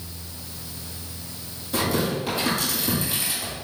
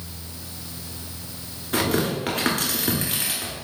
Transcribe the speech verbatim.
(no speech)